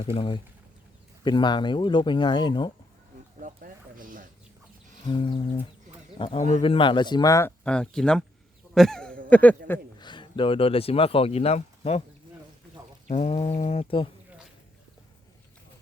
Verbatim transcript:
พี่น้องเลยเป็นหมากในอุ้ยโลกเป็นไงเนาะล็อกแล้วแต่เป็นหมากอืมเอาเอามันเป็นหมากแล้วชิมาอ่ากินน้ำโดยโดยแล้วชิมาขอกินน้ำเนาะอ๋อตัว